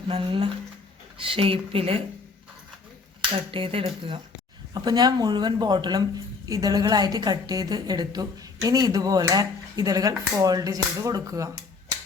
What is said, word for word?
നല്ല ഷേപ്പിൽ കട്ട് ചെയ്ത് എടുക്കുക. അപ്പോൾ ഞാൻ മുഴുവൻ ബോട്ടിലും ഇതളുകളായിട്ട് കട്ട് ചെയ്ത് എടുത്തു. ഇനി ഇതുപോലെ ഇതളുകൾ ഫോൾഡ് ചെയ്ത് കൊടുക്കുക.